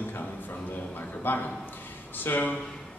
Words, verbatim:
coming from the microbiome. So